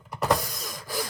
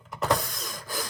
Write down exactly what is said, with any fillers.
(no speech)